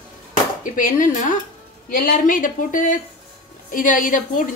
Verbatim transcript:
இப்போ என்னன்னா எல்லாரும் இத போட்டு இத இத போட்டு